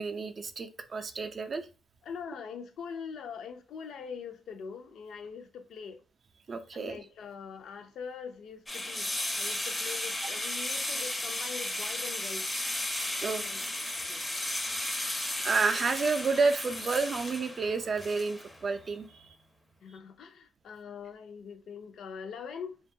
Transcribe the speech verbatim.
any district or state level? Uh, no, in school, uh, in school I used to do. I used to play. Uh, Okay. Like uh, our sirs used to teach. I used to play with. Uh, we used to just combine with boys and girls. Oh. Yes. Uh, as you're good at football, how many players are there in football team? uh, I think uh, eleven.